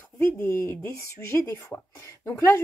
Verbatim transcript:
trouver des, des sujets des fois. Donc là, je